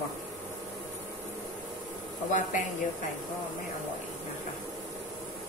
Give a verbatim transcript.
เพราะว่าแป้งเยอะไปก็ไม่อร่อยนะคะ